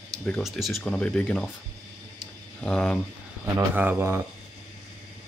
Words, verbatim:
because this is gonna be big enough. Um, and I have uh,